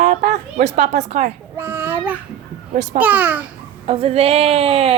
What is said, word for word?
Papa? Where's Papa's car? Where's Papa? Over there.